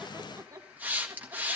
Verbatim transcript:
(no speech)